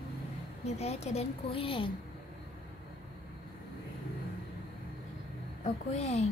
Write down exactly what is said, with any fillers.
Như thế cho đến cuối hàng. Ở cuối hàng